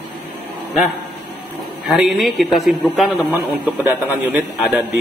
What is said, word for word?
Nah, hari ini kita simpulkan teman-teman untuk kedatangan unit ada di